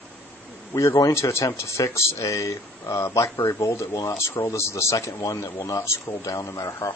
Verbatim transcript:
We are going to attempt to fix a uh, BlackBerry Bold that will not scroll. This is the second one that will not scroll down no matter how